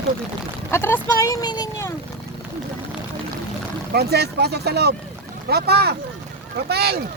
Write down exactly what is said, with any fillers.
Atras pa kayo, minin niya. Frances, pasok sa loob. Rapa! Rafael!